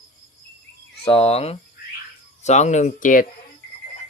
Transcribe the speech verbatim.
สอง สองหนึ่งเจ็ด